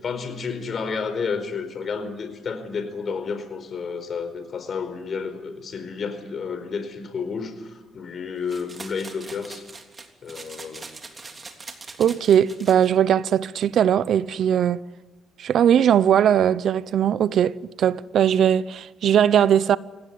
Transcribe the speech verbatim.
Enfin, tu, tu, tu vas regarder, euh, tu, tu regardes, lunettes- tu tapes lunettes pour dormir, je pense, euh, ça mettra ça, ou lumière, euh, c'est lumière, fil- euh, lunettes filtre rouge, ou lu- euh, Blue Light Blockers. Euh, Ok, bah je regarde ça tout de suite alors. Et puis, euh, je- ah oui, j'envoie là directement. Ok, top. Bah, je vais, je vais regarder ça.